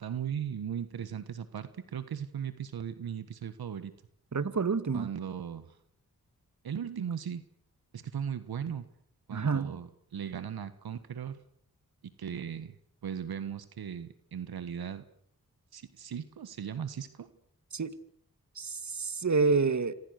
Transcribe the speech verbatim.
Está muy, muy interesante esa parte. Creo que ese fue mi episodio, mi episodio favorito. Creo que fue el último. Cuando... El último, sí. Es que fue muy bueno. Ajá. Cuando le ganan a Conqueror y que pues vemos que en realidad... ¿Cisco? ¿Se llama Cisco? Sí. Sí.